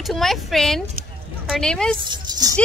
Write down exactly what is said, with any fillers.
To my friend, her name is